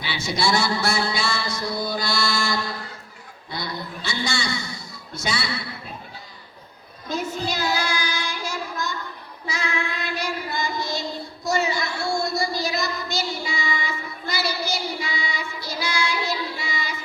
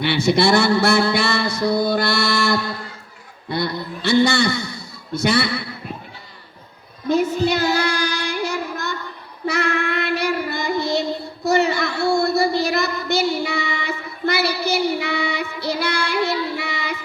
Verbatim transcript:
Nah, sekarang baca surat uh, An-Nas. Bisa? Bismillahirrahmanirrahim. Qul a'udzu birabbin nas, malikin nas, ilahin nas,